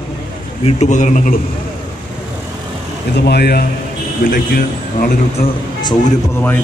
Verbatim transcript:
വീട്ടുപകരണങ്ങളും മിതമായ വിലയ്ക്ക് ആളുകൾക്ക് സൗകര്യപ്രദമായി